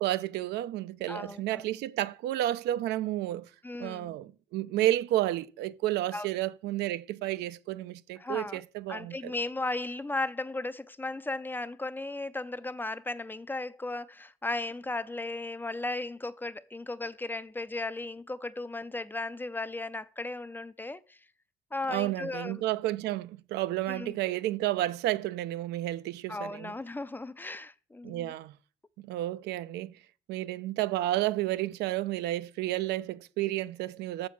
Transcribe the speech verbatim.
పాజిటివ్‌గా ముందుకెళ్ళాల్సిందే. అవునవును. అట్‌లీస్ట్ తక్కువ లాస్‌లో మనము హ్మ్. ఆహ్, మ్ మేలుకోవాలి. ఎక్కువ లాస్ అవును. జరగకముందే రెక్టిఫై చేసుకొని మిస్టేక్ ఆ! చేస్తే అంటే బాగుంటది. మేము ఆ ఇల్లు మారడం గూడా సిక్స్ మంత్స్ అని అనుకోని తొందరగా మారిపోయినాం. ఇంకా ఎక్కువ ఆ! ఏం కాదులే మళ్ళా ఇంకొకటి ఇంకొకళ్ళకి రెంట్ పే జేయాలి. ఇంకొక టూ మంత్స్ అడ్వాన్స్ ఇవ్వాలి అని అక్కడే ఉండుంటే ఆహ్, ఇంకా అవునండి. ఇంకా కొంచెం హ్మ్. ప్రాబ్లమాటిక్ అయ్యేది. ఇంకా వర్స్ అయితుండేనేమో మీ హెల్త్ ఇష్యూస్ అనేవి. అవునవును. హ్మ్. యాహ్! ఓకే అండి. మీరెంత బాగా వివరించారో మీ లైఫ్ రియల్ లైఫ్ ఎక్స్‌పీరియన్సెస్‌ని ఉదా